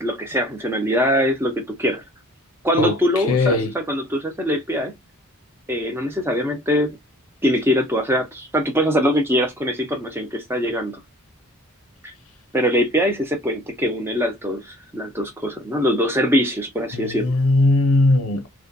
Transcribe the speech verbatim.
lo que sea, funcionalidades, lo que tú quieras. Cuando tú lo Ok. usas, o sea, cuando tú usas el A P I, eh, no necesariamente tiene que ir a tu base de datos. O sea, tú puedes hacer lo que quieras con esa información que está llegando. Pero el A P I es ese puente que une las dos, las dos cosas, ¿no? Los dos servicios, por así decirlo. Mm,